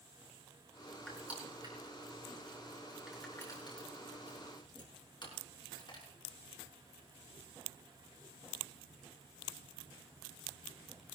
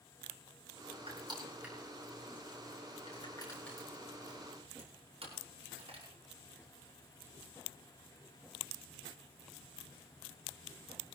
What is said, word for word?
(no speech)